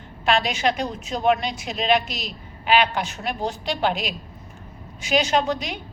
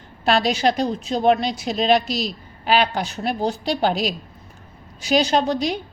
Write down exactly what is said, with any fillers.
তাদের সাথে উচ্চবর্ণের ছেলেরা কি এক আসনে বসতে পারে? শেষ অবধি